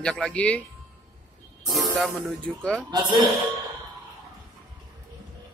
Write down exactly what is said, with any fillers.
Tanjak lagi, kita menuju ke